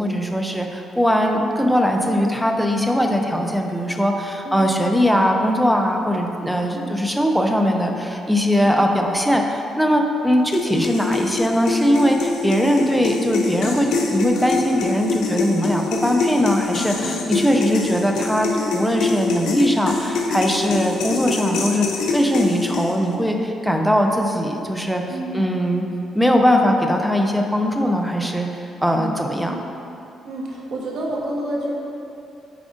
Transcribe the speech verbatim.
或者说是不安更多来自于他的一些外在条件，比如说，呃，学历啊、工作啊，或者呃，就是生活上面的一些呃表现。那么，嗯，具体是哪一些呢？是因为别人对，就是别人会，你会担心别人就觉得你们俩不般配呢，还是你确实是觉得他无论是能力上还是工作上都是更胜你筹，你会感到自己就是嗯没有办法给到他一些帮助呢，还是呃怎么样？嗯，我觉得我更多的就